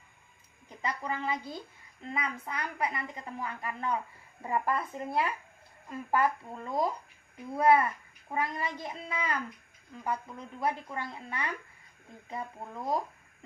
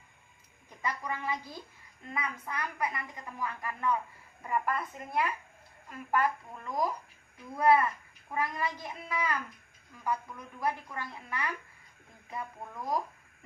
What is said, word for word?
Kita kurang lagi enam sampai nanti ketemu angka nol. Berapa hasilnya? empat puluh dua. Kurangi lagi enam. empat puluh dua dikurangi enam, tiga puluh